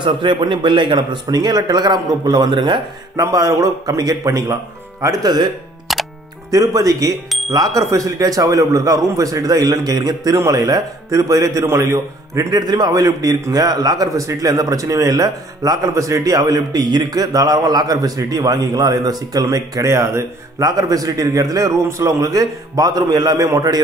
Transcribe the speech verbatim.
Subscribe பண்ணி bell ஐக்கானை press பண்ணிங்க. இல்லை டெலிகிராம் குரூப்புக்குள்ள வந்துருங்க, நம்ம அதை கூட கம்யூனிகேட் பண்ணிக்கலாம். அடுத்தது திருப்பதிக்கு லாக்கர் ஃபெசிலிட்டியாச்சும் அவைலபிள் இருக்கா? ரூம் ஃபெசிலிட்டி தான் இல்லைன்னு கேட்குறீங்க. திருமலையில் திருப்பதியிலே திருமலையிலையும் ரெண்டு இடத்துலையுமே அவைலபிலிட்டி இருக்குங்க. லாக்கர் ஃபெசிலிட்டியில் எந்த பிரச்சனையுமே இல்லை. லாக்கர் ஃபெசிலிட்டி அவைலபிலிட்டி இருக்குது. தாராளமாக லாக்கர் ஃபெசிலிட்டி வாங்கிக்கலாம். அது எந்த சிக்கலுமே கிடையாது. லாக்கர் ஃபெசிலிட்டி இருக்கிற இடத்துல ரூம்ஸில் உங்களுக்கு பாத்ரூம் எல்லாமே மொட்டை